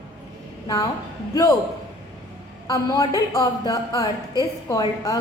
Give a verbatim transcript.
Now, globe. A model of the earth is called a